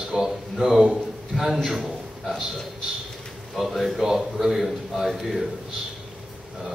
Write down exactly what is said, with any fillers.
got no tangible assets, but they've got brilliant ideas.